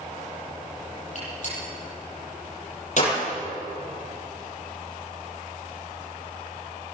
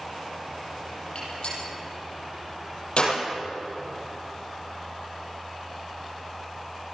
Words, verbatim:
(no speech)